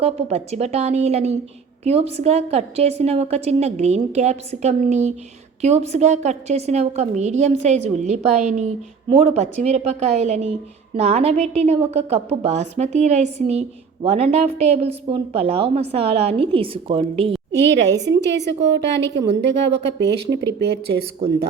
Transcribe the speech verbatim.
Cup పచ్చి బఠానీలని క్యూబ్స్గా cut చేసిన ఒక చిన్న గ్రీన్ క్యాప్సికమ్ని, క్యూబ్స్గా కట్ చేసిన ఒక మీడియం సైజు ఉల్లిపాయని, మూడు పచ్చిమిరపకాయలని, నానబెట్టిన ఒక కప్పు బాస్మతి రైస్ని, one and half table spoon pulao మసాలాని తీసుకోండి. ఈ రైస్ని చేసుకోవటానికి ముందుగా ఒక పేస్ట్ని ప్రిపేర్ చేసుకుందాం.